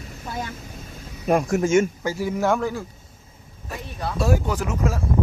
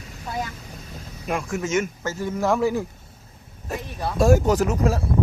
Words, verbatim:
พอยังน้องขึ้นไปยืนไปริมน้ำเลยนู่นไปอีกเหรอเอ้ยโกสลุกขึ้นมาแล้ว